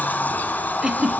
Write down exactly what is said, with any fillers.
(no speech)